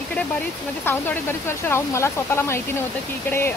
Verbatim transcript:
इकडे बरीच म्हणजे सावंतवाडीत बरीच वर्ष राहून मला स्वतःला माहिती नव्हतं की इकडे